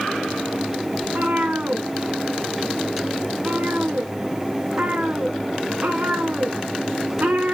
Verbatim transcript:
(no speech)